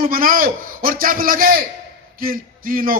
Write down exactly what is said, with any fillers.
बनाओ और जब लगे कि इन तीनों